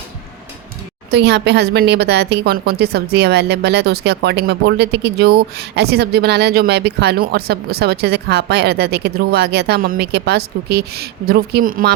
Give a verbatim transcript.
तो यहाँ पे हस्बैंड ने बताया था कि कौन कौन सी सब्ज़ी अवेलेबल है, तो उसके अकॉर्डिंग मैं बोल रही थी कि जो ऐसी सब्ज़ी बनाना है जो मैं भी खा लूँ और सब सब अच्छे से खा पाए। और इधर देखिए ध्रुव आ गया था मम्मी के पास, क्योंकि ध्रुव की माँ